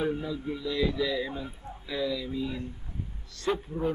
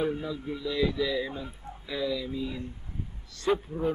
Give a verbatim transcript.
nagdulay daiما آمين. سفر